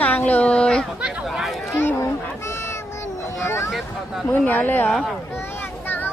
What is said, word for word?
ทางเลยมือเหนียวเลยเหรอ